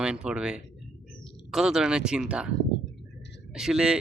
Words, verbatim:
Comment পড়বে, কত ধরনের চিন্তা। আসলে